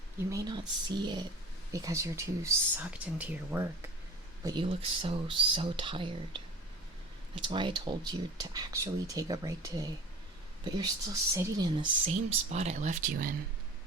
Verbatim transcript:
You may not see it because you're too sucked into your work, but you look so, so tired. That's why I told you to actually take a break today. But you're still sitting in the same spot I left you in.